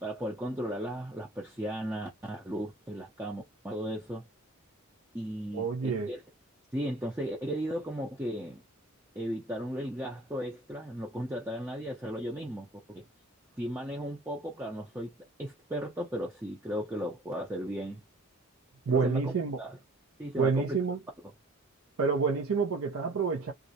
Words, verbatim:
para poder controlar las, las persianas, las luces, las camas, todo eso. Y Oye, este, sí, entonces he querido como que evitar un- el gasto extra, no contratar a nadie, hacerlo yo mismo, porque sí manejo un poco, claro, no soy experto, pero sí creo que lo puedo hacer bien. Pero se me ha buenísimo, complicado. Sí, se me ha complicado buenísimo, algo. pero buenísimo porque estás aprovechando